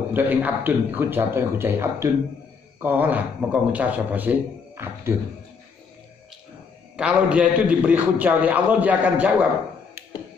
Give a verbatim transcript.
Untuk ing abdun iku jatuh hujai abdun qala maka ngucap sapa sih abdun. Kalau dia itu diberi hujah oleh Allah dia akan jawab